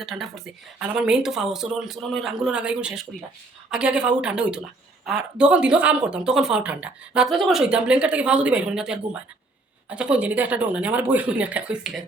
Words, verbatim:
ঠান্ডা পড়ছে আর আমার মেইন তো ফাও চরণ চরণের আঙ্গুলো লাগাইগুলো শেষ করি না আগে আগে ফাও ঠান্ডা হইতো না আর যখন দিনও কাম করতাম তখন ফাও ঠান্ডা রাত্রে যখন শুইতাম ব্ল্যাঙ্কেট থেকে ফাও যদি বাইর করি না তো আর ঘুমায় না আচ্ছা কোন জানি তো একটা ডোনা আমার বই একটা কইছিলেন